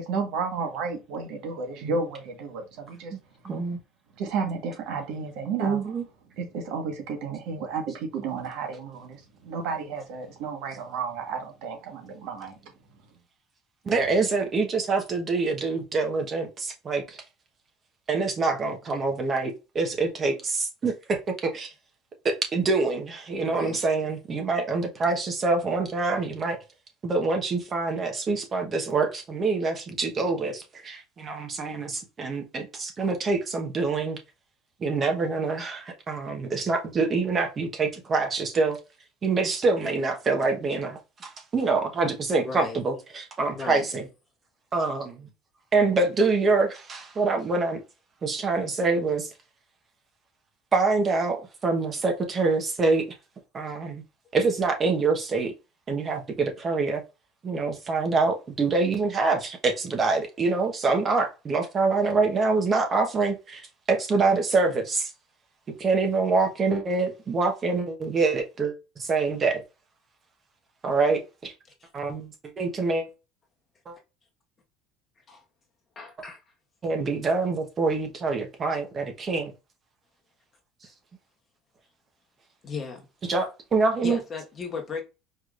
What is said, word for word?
There's no wrong or right way to do it. It's your way to do it. So we just mm-hmm. just having the different ideas, and you know, mm-hmm. it's, it's always a good thing to hear what other people doing and how they move. It's, nobody has a, it's no right or wrong. I, I don't think. I'm gonna make my mind. There isn't. You just have to do your due diligence, like, and it's not gonna come overnight. It's it takes doing. You know what I'm saying? You might underprice yourself one time. You might. But once you find that sweet spot, this works for me, that's what you go with. You know what I'm saying? It's, and it's going to take some doing. You're never going to, um, it's not, even after you take the class, you're still, you may still may not feel like being, a, you know, one hundred percent right. comfortable on um, right. pricing. Um, and, but do your, what I, what I was trying to say was find out from the Secretary of State, um, if it's not in your state, and you have to get a courier, you know, find out, do they even have expedited? You know, some aren't. North Carolina right now is not offering expedited service. You can't even walk in and walk in and get it the same day. All right. Um, you need to make it can be done before you tell your client that it can. Yeah. Did y'all, you know, yes, that you were breaking.